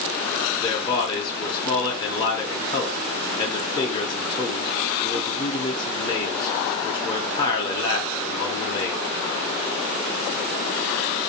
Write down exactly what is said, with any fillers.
their bodies were smaller and lighter in color, and their fingers and toes were the rudiments of nails, which were entirely lacking among the males.